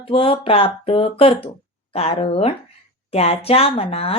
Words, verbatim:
प्राप्त करतो, कारण त्याच्या मनात